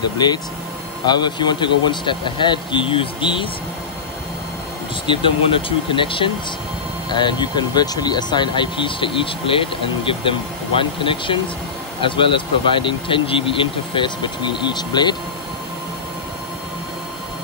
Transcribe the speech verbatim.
the blades. However, if you want to go one step ahead, you use these. Just give them one or two connections, and you can virtually assign I Ps to each blade and give them one connections, as well as providing ten G B interface between each blade.